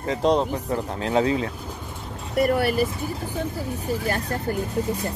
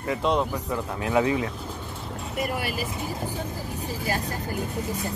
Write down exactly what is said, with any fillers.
de todo, pues, pero también la Biblia. Pero el Espíritu Santo dice, le hace a Felipe que se